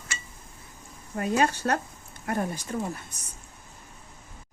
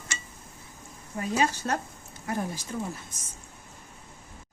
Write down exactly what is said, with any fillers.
va yaxshilab aralashtirib olamiz.